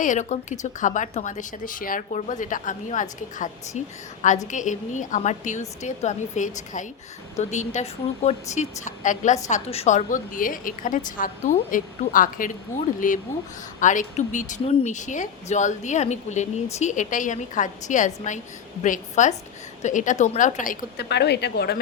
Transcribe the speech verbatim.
এরকম কিছু খাবার তোমাদের সাথে শেয়ার করব যেটা আমিও আজকে খাচ্ছি। আজকে এমনি আমার টিউসডে, তো আমি ভেজ খাই। তো দিনটা শুরু করছি এক গ্লাস ছাতুর শরবত দিয়ে। এখানে ছাতু, একটু আখের গুড়, লেবু আর একটু বিট নুন মিশিয়ে জল দিয়ে আমি গুলে নিয়েছি। এটাই আমি খাচ্ছি অ্যাজ মাই ব্রেকফাস্ট। তো এটা তোমরাও ট্রাই করতে পারো। এটা গরমে